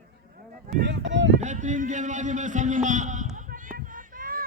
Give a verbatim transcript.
बेहतरीन गेंदबाजी मैं समझूंगा।